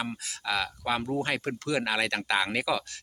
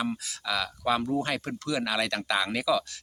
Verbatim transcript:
ำความรู้ให้เพื่อนๆอะไรต่างๆนี่ก็